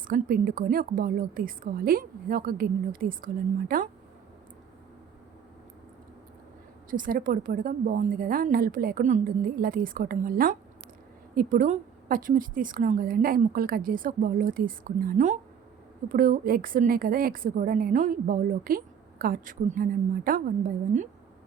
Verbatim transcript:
తీసుకొని పిండుకొని ఒక బౌల్లోకి తీసుకోవాలి, లేదా ఒక గిన్నెలోకి తీసుకోవాలన్నమాట. చూసారా పొడి పొడిగా బాగుంది కదా, నలుపు లేకుండా ఉంటుంది ఇలా తీసుకోవటం వల్ల. ఇప్పుడు పచ్చిమిర్చి తీసుకున్నాం కదండి, అవి ముక్కలు కట్ చేసి ఒక బౌల్లో తీసుకున్నాను. ఇప్పుడు ఎగ్స్ ఉన్నాయి కదా, ఎగ్స్ కూడా నేను బౌల్లోకి కార్చుకుంటున్నాను అనమాట వన్ బై వన్.